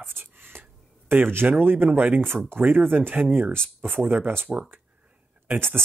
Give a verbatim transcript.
They have generally been writing for greater than ten years before their best work. And it's the